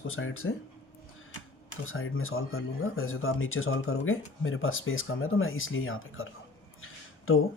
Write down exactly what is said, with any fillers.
इसको साइड से, तो साइड में सॉल्व कर लूँगा। वैसे तो आप नीचे सॉल्व करोगे, मेरे पास स्पेस कम है तो मैं इसलिए यहाँ पे कर रहा हूँ। तो